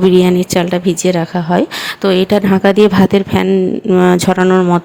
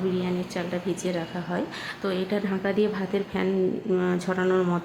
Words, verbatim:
বিরিয়ানির চালটা ভিজিয়ে রাখা হয়। তো এটা ঢাকা দিয়ে ভাতের ফ্যান ঝরানোর মতো